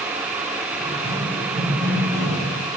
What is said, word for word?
(no speech)